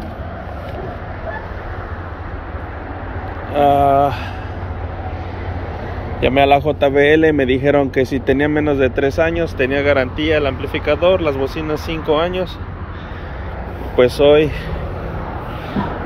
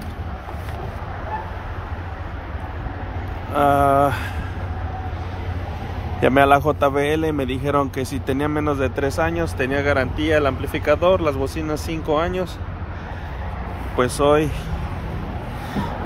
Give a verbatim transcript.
Uh, llamé a la J B L y me dijeron que si tenía menos de tres años tenía garantía el amplificador, las bocinas cinco años. Pues hoy